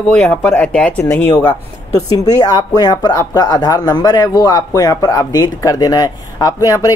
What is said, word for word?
वो यहाँ पर अटैच नहीं होगा। तो सिंपली आपको यहाँ पर आपका आधार नंबर है वो आपको यहाँ पर अपडेट कर देना है। आपको यहाँ पर